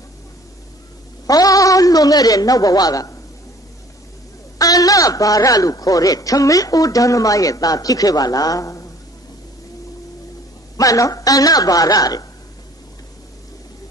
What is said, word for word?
ဟောလွန်ခဲ့တဲ့နောက်ဘဝကအနဘာရလို့ခေါ်တဲ့ထမင်းအိုးဒန်းသမားရဲ့သားဖြစ်ခဲ့ပါလားမှန်နော်အနဘာရတဲ့